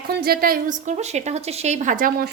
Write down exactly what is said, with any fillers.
এখন যেটা ইউজ করব সেটা হচ্ছে সেই ভাজা মশলা।